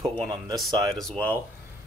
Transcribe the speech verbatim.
put one on this side as well.